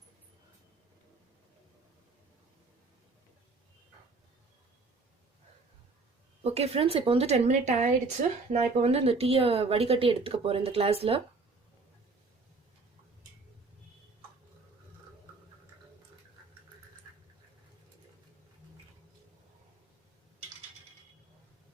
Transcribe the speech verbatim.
Okay friends, இப்போ வந்து ten minute ஆயிடுச்சு. நான் இப்போ வந்து இந்த டீயை வடிகட்டி எடுத்துக்க போகிறேன் இந்த கிளாஸில்.